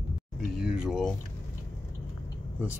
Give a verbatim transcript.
the usual. This